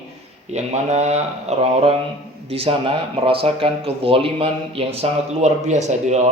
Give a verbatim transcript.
yang mana orang-orang di sana merasakan kezaliman yang sangat luar biasa di